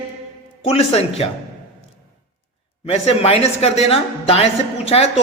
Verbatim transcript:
कुल संख्या में से माइनस कर देना, दाएं से पूछा है तो